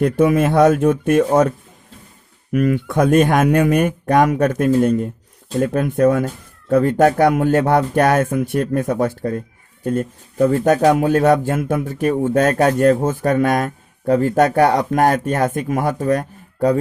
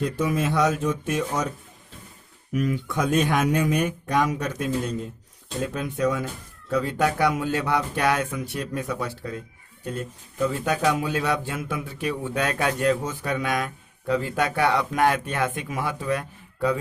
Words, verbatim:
खेतों में हल जोतते और खलिहानों में काम करते मिलेंगे। चलिए पॉइंट सेवन है, कविता का मूल्य भाव क्या है, संक्षेप में स्पष्ट करें। चलिए, कविता का मूल्य भाव जनतंत्र के उदय का जयघोष करना है। कविता का अपना ऐतिहासिक महत्व है। कवि